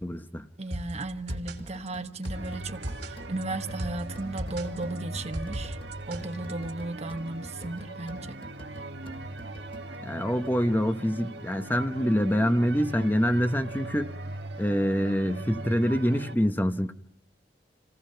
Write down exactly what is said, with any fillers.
Kıbrıs'ta. Yani aynen öyle. Bir de haricinde böyle çok üniversite hayatını da dolu dolu geçirmiş. O dolu doluluğu da anlamışsındır bence. Yani o boyla o fizik yani sen bile beğenmediysen genelde sen çünkü eee, filtreleri geniş bir insansın.